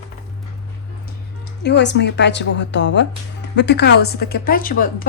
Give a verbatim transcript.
І ось моє печиво готове. Випікалося таке печиво